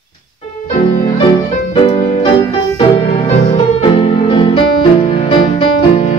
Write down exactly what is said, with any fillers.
(no speech)